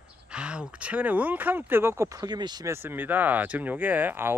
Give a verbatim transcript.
아, 최근에 은캉 뜨겁고 폭염이 심했습니다. 지금 요게